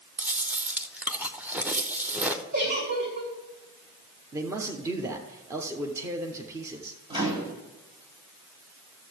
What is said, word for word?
They mustn't do that, else it would tear them to pieces.